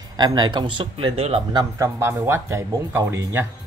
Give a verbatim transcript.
Em này công suất lên tới là năm trăm ba mươi oát, chạy bốn cầu điện nha.